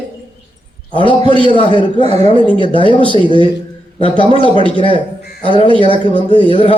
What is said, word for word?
அளப்பரியதாக இருக்கும். அதனால நீங்க தயவு செய்து, நான் தமிழ்ல படிக்கிறேன், அதனால எனக்கு வந்து எதிர்கால